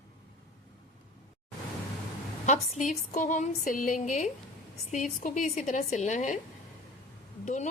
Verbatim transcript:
अब स्लीव्स को हम सिल लेंगे। स्लीव्स को भी इसी तरह सिलना है। दोनों